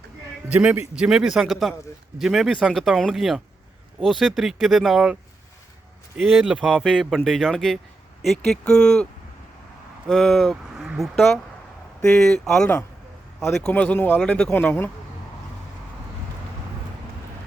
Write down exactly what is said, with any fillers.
ਜਿਵੇਂ ਵੀ ਜਿਵੇਂ ਵੀ ਸੰਗਤਾਂ ਜਿਵੇਂ ਵੀ ਸੰਗਤਾਂ ਆਉਣਗੀਆਂ ਉਸੇ ਤਰੀਕੇ ਦੇ ਨਾਲ ਇਹ ਲਿਫਾਫੇ ਵੰਡੇ ਜਾਣਗੇ। ਇੱਕ ਇੱਕ ਬੂਟਾ ਤੇ ਆਲਣਾ, ਆ ਦੇਖੋ ਮੈਂ ਤੁਹਾਨੂੰ ਆਲਣੇ ਦਿਖਾਉਣਾ ਹੁਣ।